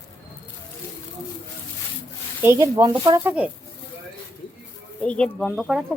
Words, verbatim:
এই গেট বন্ধ করা থাকে এই গেট বন্ধ করা থাকে